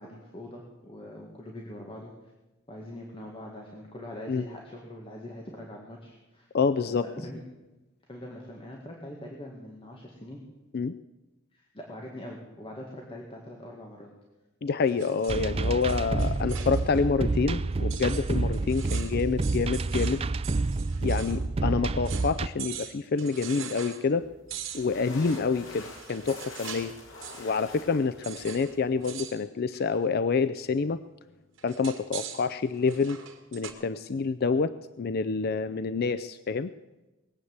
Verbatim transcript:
قاعدين في أوضة و- وكله بيجري ورا بعضه، وعايزين يقنعوا بعض عشان كل واحد عايز مم. يلحق شغله، واللي عايز يلحق يتفرج على الماتش. اه بالظبط. فالفيلم الفيلم ده من الأفلام يعني، أنا اتفرجت عليه تقريبا من عشر سنين. مم. لا وعجبني قوي، وبعدها اتفرجت عليه بتاع تلات أو أربع مرات. دي حقيقة اه يعني هو انا اتفرجت عليه مرتين، وبجد في المرتين كان جامد جامد جامد. يعني انا ما توقعتش ان يبقى فيه فيلم جميل قوي كده وقديم قوي كده، كان تحفة فنية. وعلى فكرة من الخمسينات يعني برضو كانت لسه أو اوائل السينما، فانت ما تتوقعش الليفل من التمثيل دوت من ال... من الناس، فاهم؟